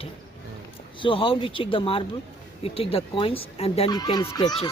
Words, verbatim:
So how do you check the marble? You take the coins and then you can sketch it.